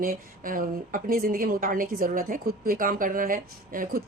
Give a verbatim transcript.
अपनी ज़िंदगी में उतारने की ज़रूरत है। खुद पे काम करना है, खुद